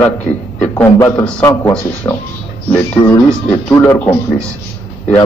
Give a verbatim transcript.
traquer et combattre sans concession les terroristes et tous leurs complices.